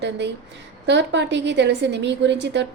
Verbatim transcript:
ఉంటుంది. థర్డ్ పార్టీకి తెలిసింది మీ గురించి. థర్డ్